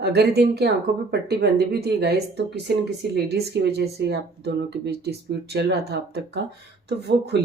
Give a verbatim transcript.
अगर दिन की आंखों पे पट्टी बंधी भी थी गाइस, तो किसी न किसी लेडीज की वजह से आप दोनों के बीच डिस्प्यूट चल रहा था अब तक का, तो वो खुल